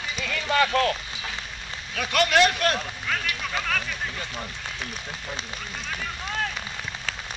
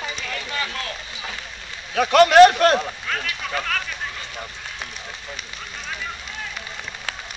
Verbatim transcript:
Ja, komm, helfen!